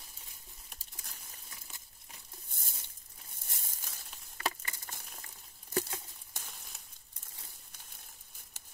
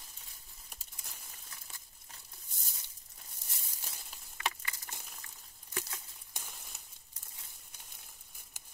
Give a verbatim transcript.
(no speech)